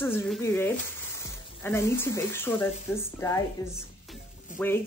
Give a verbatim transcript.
This is ruby red, and I need to make sure that this dye is way